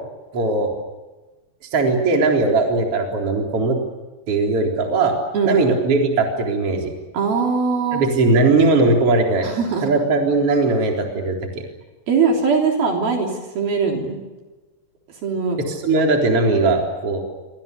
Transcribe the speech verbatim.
こう下にいてナミが上からこう飲み込むっていうよりかは、うん、ナミの上に立ってるイメージ。あ別に何にも飲み込まれてない。ただ単にナミの上に立ってるだけ。えでもそれでさ前に進めるんそのえ進むよだってナミがこう